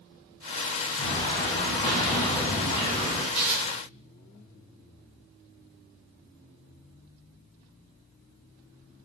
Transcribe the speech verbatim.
(no speech)